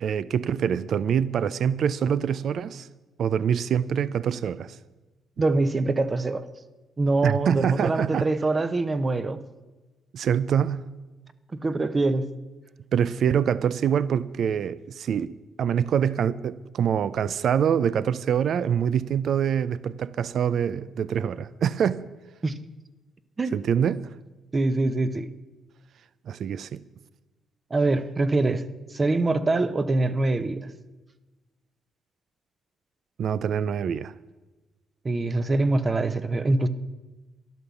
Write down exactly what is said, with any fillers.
Eh, ¿qué prefieres? ¿Dormir para siempre solo tres horas o dormir siempre catorce horas? Dormí siempre catorce horas. No, duermo solamente tres horas y me muero. ¿Cierto? ¿Tú qué prefieres? Prefiero catorce igual porque si amanezco descan- eh, como cansado de catorce horas es muy distinto de despertar cansado de, de tres horas. ¿Se entiende? Sí, sí, sí, sí. Así que sí. A ver, ¿prefieres ser inmortal o tener nueve vidas? No tener nueve vidas. Sí, eso ser inmortal ha de ser feo. Incluso